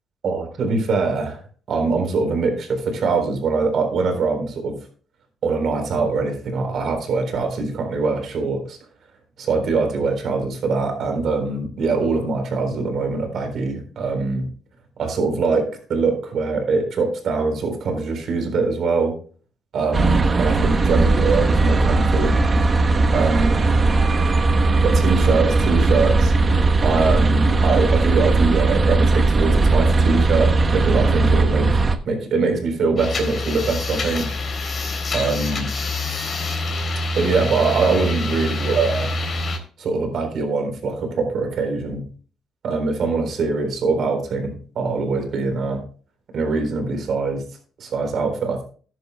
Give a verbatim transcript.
Oh, to be fair, I'm I'm sort of a mixture. For trousers, when I, I whenever I'm sort of on a night out or anything, I, I have to wear trousers. You can't really wear shorts, so I do I do wear trousers for that. And um, yeah, all of my trousers at the moment are baggy. Um, I sort of like the look where it drops down and sort of covers your shoes a bit as well. Um, and I think generally uh, it's more comfortable. Um, but t-shirts, t-shirts. Um, I, I do, I do uh, gravitate towards a tighter t-shirt because I think it makes, makes it makes me feel better, makes me look better, I think. Um, but yeah, but I, I wouldn't really wear sort of a baggier one for like a proper occasion. Um, if I'm on a serious sort of outing, I'll always be in a in a reasonably sized sized outfit.